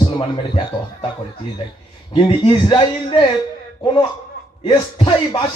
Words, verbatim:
মুসলমান মেরে এত হত্যা করে ইসরায়েল। কিন্তু ইসরায়েলের কোন স্থায়ী